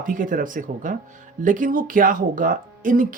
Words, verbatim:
आप ही की तरफ से होगा, लेकिन वो क्या होगा इनकी